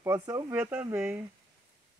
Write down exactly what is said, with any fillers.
Pode ser o V também.